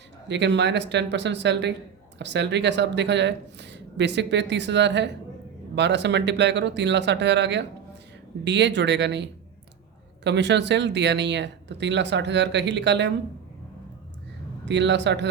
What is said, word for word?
लेकिन minus ten percent salary. अब salary कैसा अब देखा जाए, बेसिक पे तीस हज़ार है, बारह से मल्टीप्लाई करो, तीन लाख साठ हज़ार आ गया। डीए जुड़ेगा नहीं, कमीशन सेल दिया नहीं है, तो तीन लाख साठ हज़ार का ही निकालें हम, तीन लाख साठ हज़ार